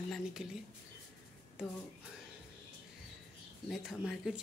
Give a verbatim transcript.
लाने के लिए। तो मैं था मार्केट